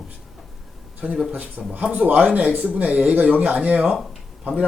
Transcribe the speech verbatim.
천이백팔십삼 번. 함수 y는 x분의 a가 영이 아니에요. 반비례